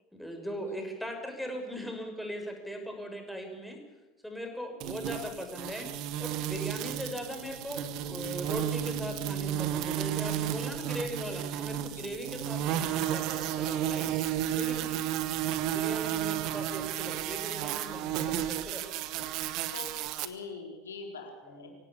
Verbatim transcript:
जो एक स्टार्टर के रूप में हम उनको ले सकते हैं पकोड़े टाइप में। सो मेरे को वो ज़्यादा पसंद है। और बिरयानी से ज़्यादा मेरे को रोटी के साथ खाने पसंद है। जैसे आपने बोला ना ग्रेवी वाला, तो मेरे को ग्रेवी के साथ ये बात है।